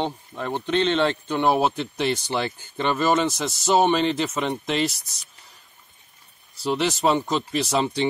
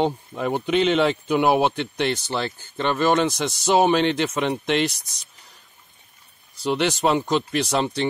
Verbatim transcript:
I would really like to know what it tastes like. Graveolens has so many different tastes, so this one could be something